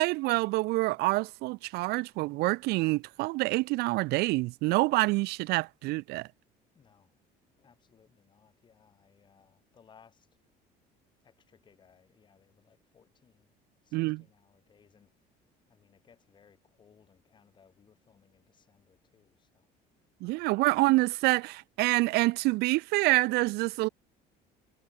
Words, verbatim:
paid well, but we were also charged with working twelve to eighteen hour days. Nobody should have to do that. No, absolutely not. Yeah, I uh, the last extra gig, I yeah, they were like fourteen, Mm. sixteen hour days, and I mean it gets very cold in Canada. We were filming in December too, so Yeah, we're on the set, and and to be fair, there's just a